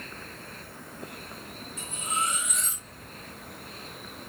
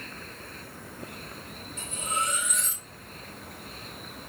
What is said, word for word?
(no speech)